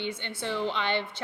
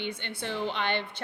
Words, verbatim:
And so I've